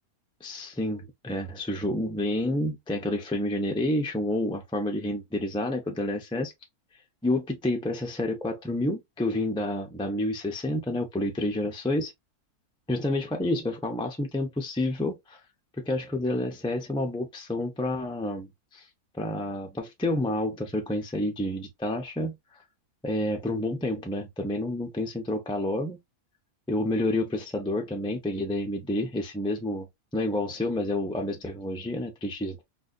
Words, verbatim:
Sim, é, se o jogo vem, tem aquele frame generation ou a forma de renderizar, né, com o D L S S. E eu optei por essa série quatro mil, que eu vim da, da mil e sessenta, né, eu pulei três gerações, justamente por causa disso, vai ficar o máximo tempo possível, porque acho que o D L S S é uma boa opção para para ter uma alta frequência aí de, de taxa é, por um bom tempo, né? Também não, não penso em trocar logo. Eu melhorei o processador também, peguei da A M D, esse mesmo, não é igual ao seu, mas é o- a mesma tecnologia, né? três x